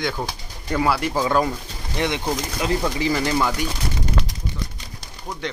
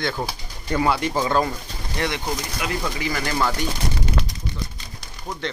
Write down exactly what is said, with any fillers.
देखो ये मादी पकड़ रहा हूँ मैं, ये देखो भाई अभी पकड़ी मैंने मादी, खुद खुद देखो।